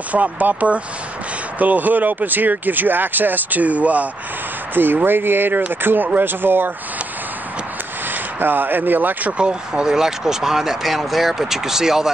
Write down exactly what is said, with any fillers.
Front bumper. The little hood opens here, gives you access to uh, the radiator, the coolant reservoir, uh, and the electrical. All the electrical's behind that panel there, but you can see all that